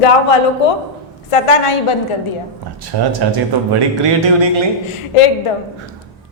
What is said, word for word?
गांव वालों को सताना ही बंद कर दिया। अच्छा चाची तो बड़ी क्रिएटिव निकली एकदम।